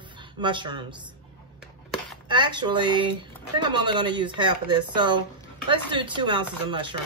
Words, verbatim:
mushrooms. Actually, I think I'm only going to use half of this. So let's do two ounces of mushrooms.